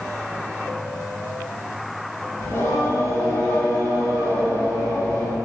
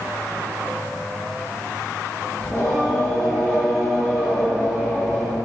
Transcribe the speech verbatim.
(no speech)